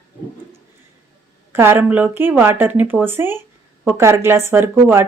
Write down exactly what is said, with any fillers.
కారంలోకి వాటర్ని పోసి ఒక అర గ్లాస్ వరకు వాటర్